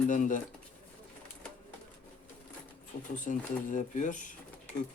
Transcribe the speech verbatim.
de fotosentez yapıyor. Kök